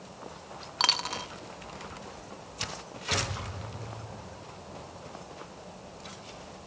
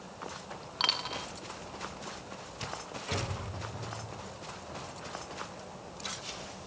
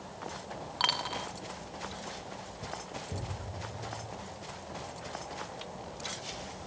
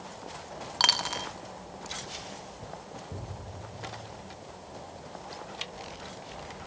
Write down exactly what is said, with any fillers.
(no speech)